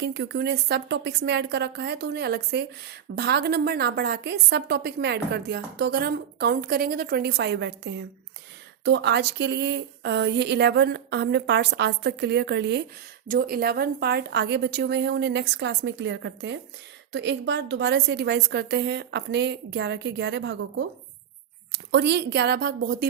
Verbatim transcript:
लेकिन क्योंकि उन्हें सब टॉपिक्स में ऐड कर रखा है तो उन्हें अलग से भाग नंबर ना बढ़ा के सब टॉपिक में ऐड कर दिया। तो अगर हम काउंट करेंगे तो ट्वेंटी फाइव बैठते हैं। तो आज के लिए ये इलेवन हमने पार्ट्स आज तक क्लियर कर लिए। जो इलेवन पार्ट आगे बचे हुए हैं उन्हें नेक्स्ट क्लास में क्लियर करते हैं। तो एक बार दोबारा से रिवाइज करते हैं अपने ग्यारह के ग्यारह भागों को। और ये ग्यारह भाग बहुत ही